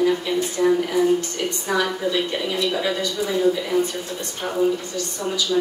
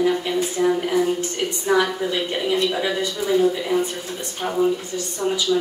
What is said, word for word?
in Afghanistan, and it's not really getting any better. There's really no good answer for this problem because there's so much money